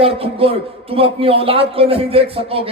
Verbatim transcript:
और तुमको तुम अपनी औलाद को नहीं देख सकोगे।